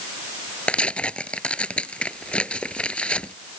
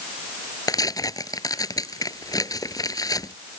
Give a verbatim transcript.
(no speech)